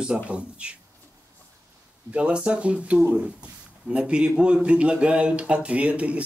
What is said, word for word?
за полночь. Голоса культуры наперебой предлагают ответы и